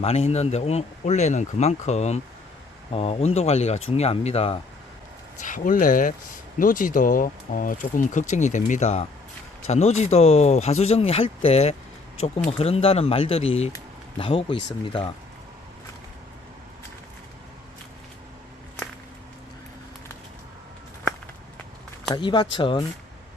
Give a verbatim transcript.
많이 했는데 오, 올해는 그만큼 어, 온도 관리가 중요합니다. 자, 원래 노지도 어, 조금 걱정이 됩니다. 자, 노지도 화수 정리할 때 조금 흐른다는 말들이 나오고 있습니다. 자, 이 밭은